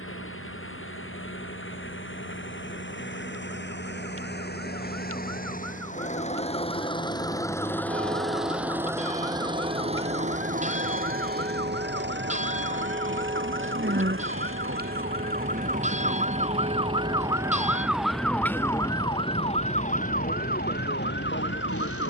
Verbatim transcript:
(no speech)